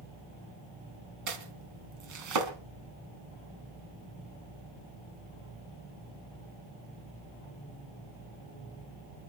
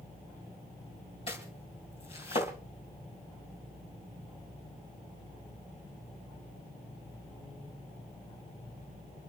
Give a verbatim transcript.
(no speech)